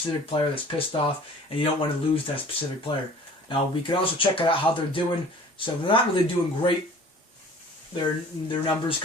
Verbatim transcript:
specific player that's pissed off, and you don't want to lose that specific player. Now, we can also check out how they're doing. So they're not really doing great, their, their numbers.